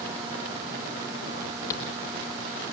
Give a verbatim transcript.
(no speech)